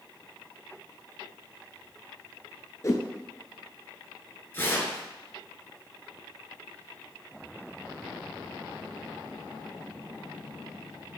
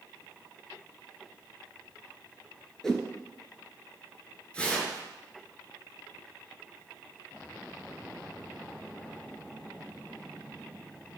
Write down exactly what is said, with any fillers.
(no speech)